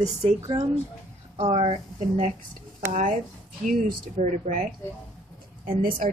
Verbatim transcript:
The sacrum are the next five fused vertebrae, and this